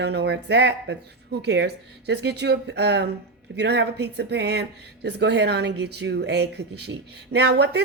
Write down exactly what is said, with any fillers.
I don't know where it's at, but who cares? Just get you a, um, if you don't have a pizza pan, just go ahead on and get you a cookie sheet. Now, what this